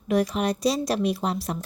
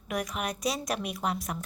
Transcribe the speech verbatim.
โดยคอลลาเจนจะมีความสำคัญ